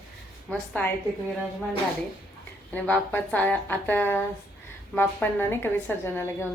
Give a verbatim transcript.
मस्त आयते विराजमान झाले आणि बाप्पाचा आता बाप्पांना नाही का विसर्जनाला घेऊन